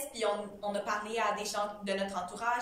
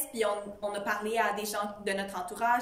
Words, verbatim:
puis on, on a parlé à des gens de notre entourage